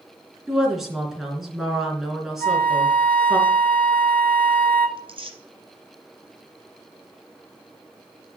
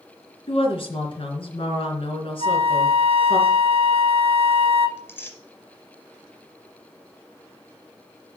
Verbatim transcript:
Two other small towns, Marano and Osopo, fought